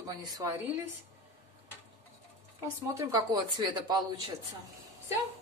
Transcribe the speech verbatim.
чтобы они сварились. Посмотрим, какого цвета получится. Все.